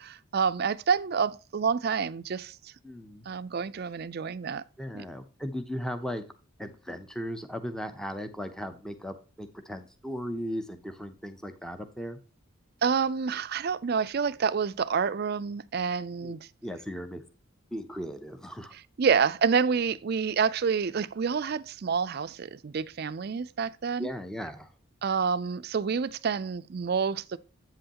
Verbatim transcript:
Um, it's been a long time just, Mm. um, going through 'em and enjoying that. Yeah. Yeah, and did you have, like, adventures up in that attic, like, have make up make pretend stories and different things like that up there? Um, I don't know, I feel like that was the art room Mm. and Yeah, so you're mix being creative. Yeah, and then we we actually like, we all had small houses, big families back then. Yeah, yeah. Um, so we would spend most of